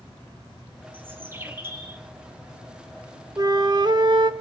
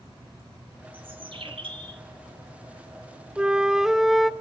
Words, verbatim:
(no speech)